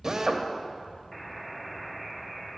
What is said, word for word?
(no speech)